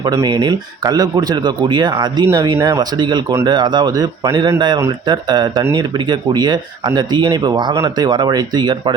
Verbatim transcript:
படும் எனில் கள்ளக்குறிச்சியில் இருக்கக்கூடிய அதிநவீன வசதிகள் கொண்ட அதாவது பன்னிரெண்டாயிரம் லிட்டர் தண்ணீர் பிடிக்கக்கூடிய அந்த தீயணைப்பு வாகனத்தை வரவழைத்து ஏற்பாடு